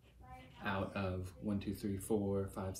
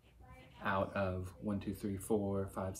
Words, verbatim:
out of one, two, three, four, five,